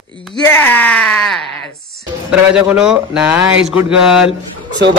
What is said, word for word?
Yes दरवाजा खोलो। Nice, good girl. सो